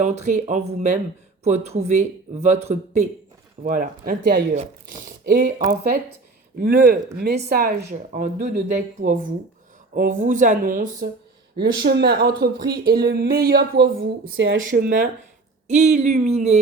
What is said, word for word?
Entrez en vous-même pour trouver votre paix, voilà, intérieure. Et en fait, le message en dos de deck pour vous, on vous annonce le chemin entrepris est le meilleur pour vous. C'est un chemin illuminé.